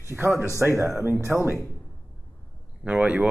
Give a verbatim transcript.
You can't just say that. I mean, tell me. All right, you are.